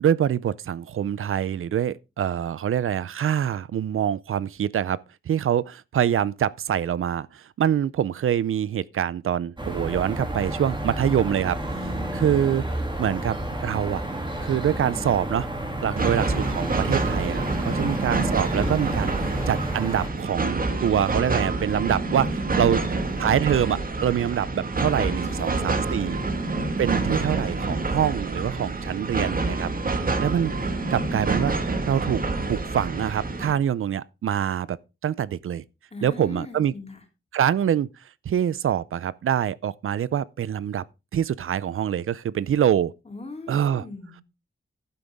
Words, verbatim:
ด้วยบริบทสังคมไทยหรือด้วยเอ่อเขาเรียกอะไรอะค่ามุมมองความคิดอะครับที่เขาพยายามจับใส่เรามามันผมเคยมีเหตุการณ์ตอนโอ้โฮย้อนกลับไปช่วงมัธยมเลยครับคือเหมือนกับเราอะคือด้วยการสอบเนาะหลักโดยหลักสูตรของประเทศไทยอะเขาจะมีการสอบแล้วก็มีการจัดอันดับของตัวเขาเรียกอะไรอะเป็นลำดับว่าเราท้ายเทอมอะเรามีลำดับแบบเท่าไรหนึ่ง สอง สาม สี่เป็นที่เท่าไรของห้องหรือว่าของชั้นเรียนอย่างเงี้ยครับ แล้วมันกลับกลายเป็นว่าเราถูกปลูกฝังอะครับค่านิยมตรงเนี้ยมาแบบตั้งแต่เด็กเลยอาแล้วผมอะก็มีจริงค่ะครั้งหนึ่งที่สอบอะครับได้ออกมาเรียกว่าเป็นลำดับที่สุดท้ายของห้องเลยก็คือเป็นที่ Low อ๋เอออ